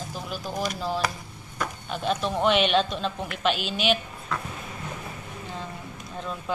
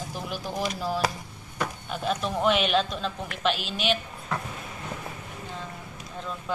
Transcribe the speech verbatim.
Atong lutuon nun. Ag atong oil ato na pong ipainit. Aron pa